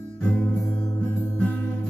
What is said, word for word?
(no speech)